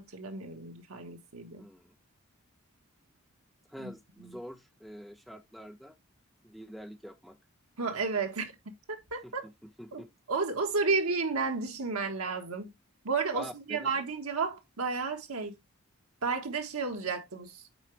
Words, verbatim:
Hatırlamıyorum dur hangisiydi. Hmm. Ha, zor e, şartlarda liderlik yapmak. Ha, evet. O, o soruyu bir yeniden düşünmen lazım. Bu arada o soruya Aferin. verdiğin cevap bayağı şey. Belki de şey olacaktı bu.